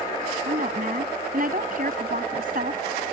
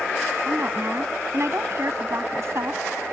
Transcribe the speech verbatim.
I don't know, and I don't feel exactly sad.